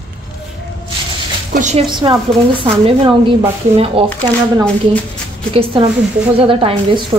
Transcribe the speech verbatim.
कुछ शेप्स मैं आप लोगों के सामने बनाऊंगी, बाकी मैं ऑफ कैमरा बनाऊंगी क्योंकि इस तरह पे बहुत ज़्यादा टाइम वेस्ट हो